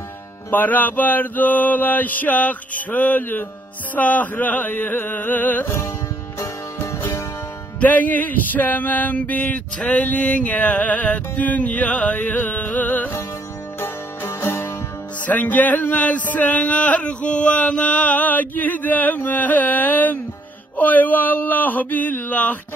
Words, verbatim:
Barabar dolaşak çölü sahrayı, değişemem bir teline dünyayı. Sen gelmezsen Arguvan'a gidemem. Oy vallah billah